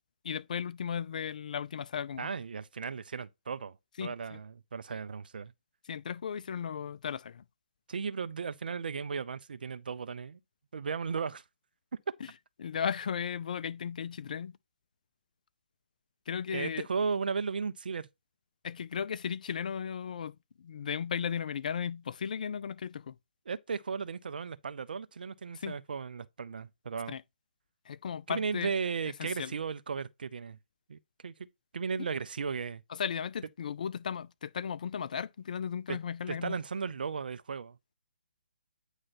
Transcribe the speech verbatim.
Y después el último es de la última saga común. Ah, y al final le hicieron todo. Sí, toda, la, sí. toda la saga de Dragon Z. Sí, en tres juegos hicieron lo, toda la saga. Sí, pero de, al final el de Game Boy Advance y tiene dos botones. Veamos el de abajo. El de abajo es Budokai Tenkaichi tres. Creo que... Este juego una vez lo vi en un ciber. Es que creo que si eres chileno de un país latinoamericano es imposible que no conozcáis este juego. Este juego lo tenéis tatuado en la espalda. Todos los chilenos tienen sí. ese juego en la espalda tatuado. Sí. Es como parte ¿Qué viene de qué agresivo el cover que tiene? ¿Qué, qué, qué viene de lo agresivo que es? O sea, literalmente te, Goku te está, te está como a punto de matar tirándote un Kamehameha. Te, te está lanzando el logo del juego.